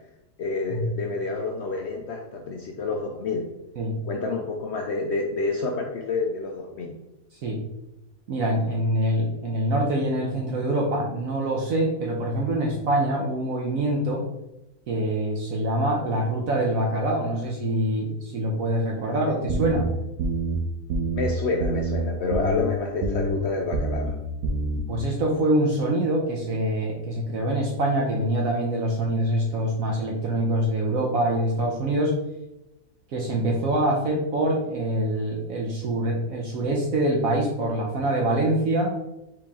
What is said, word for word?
eh, de mediados de los noventa hasta principios de los dos mil. Sí. Cuéntame un poco más de, de, de eso a partir de, de los dos mil. Sí. Mira, en el, en el norte y en el centro de Europa no lo sé, pero por ejemplo en España hubo un movimiento que se llama la Ruta del Bacalao. No sé si, si lo puedes recordar o te suena. Me suena, me suena, pero háblame más de esa Ruta del Bacalao. Pues esto fue un sonido que se, que se creó en España, que venía también de los sonidos estos más electrónicos de Europa y de Estados Unidos, que se empezó a hacer por el, el, sur, el sureste del país, por la zona de Valencia